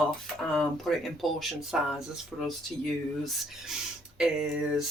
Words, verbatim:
off and put it in portion sizes for us to use is